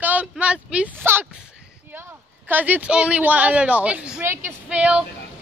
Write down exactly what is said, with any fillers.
Cub must be sucks. Yeah. Cause it's, it's only one hundred dollars. Its brake is failed.